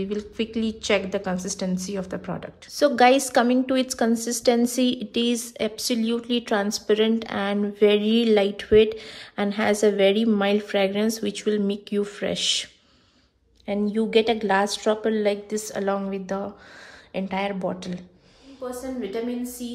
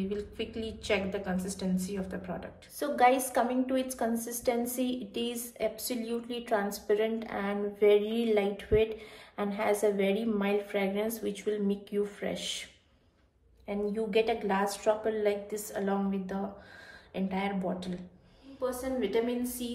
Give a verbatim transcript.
We will quickly check the consistency of the product. So guys, coming to its consistency, it is absolutely transparent and very lightweight and has a very mild fragrance which will make you fresh. And you get a glass dropper like this along with the entire bottle. one percent vitamin C